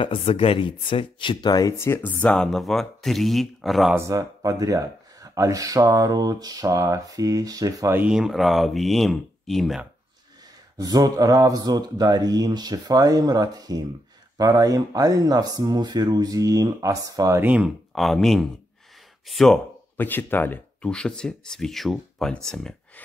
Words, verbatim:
загорится, читаете заново три раза подряд. Аль-Шарут, Шафи, Шифаим, Равиим. Имя. Зод Рав, Зод Дарим, Шифаим, Радхим. Параим Аль-Навс Муфирузиим, Асфарим. Аминь. Все, почитали. Тушите свечу пальцами.